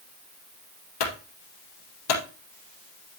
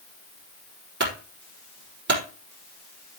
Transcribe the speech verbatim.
(no speech)